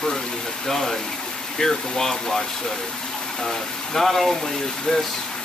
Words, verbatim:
crew have done here at the Wildlife Center. Uh, not only is this